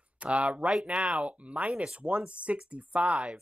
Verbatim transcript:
Uh, right now, minus one sixty-five